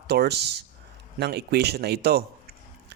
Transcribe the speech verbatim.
factors ng equation na ito.